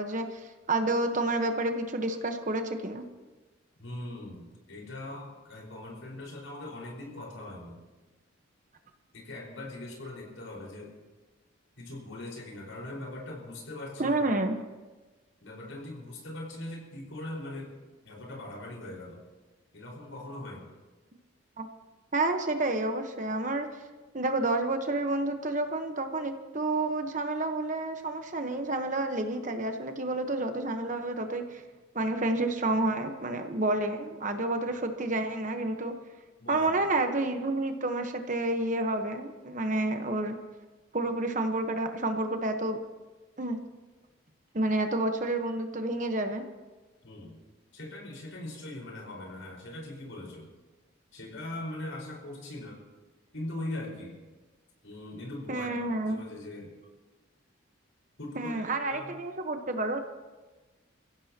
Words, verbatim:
যে আদৌ তোমার ব্যাপারে কিছু ডিসকাস করেছে কিনা? হুম। এটা কমন ফ্রেন্ডের সাথে আমাদের অনেকদিন কথা হয়নি। একে একবার জিজ্ঞেস করে দেখতে হবে যে কিছু বলেছে কিনা, কারণ আমি ব্যাপারটা বুঝতে পারছি না। হুম। ব্যাপারটা আমি ঠিক বুঝতে পারছি না যে কি করে মানে এতটা বাড়াবাড়ি হয়ে গেল। এরকম কখনো হয়নি। হ্যাঁ, সেটাই অবশ্যই আমার। দেখো, দশ বছরের বন্ধুত্ব যখন, তখন একটু ঝামেলা হলে সমস্যা নেই, ঝামেলা লেগেই থাকে। আসলে কি বলতো, যত ঝামেলা হবে ততই মানে ফ্রেন্ডশিপ স্ট্রং হয়, মানে বলে। আদৌ কতটা সত্যি জানি না, কিন্তু আমার হ্যাঁ, মনে হয় না এত ইজিলি তোমার সাথে ইয়ে হবে, মানে ওর পুরোপুরি সম্পর্কটা সম্পর্কটা এত উম, মানে এত বছরের বন্ধুত্ব ভেঙে যাবে। হুম। সেটা নি- সেটা নিশ্চয়ই মানে হবে না, হ্যাঁ সেটা ঠিকই বলেছো। সেটা মানে আশা করছি না, কিন্তু ওই আর কি উম, একটু ভয় হুম হুম মাঝে মাঝে যে হুট হুম। করে আর একটা। আরেকটা জিনিসও করতে পারো।